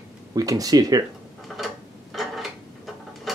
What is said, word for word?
We can see it here.